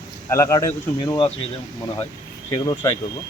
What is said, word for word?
অ্যালাকার্টে কিছু মেনু আছে এদের মনে হয়, সেগুলো ট্রাই করবো।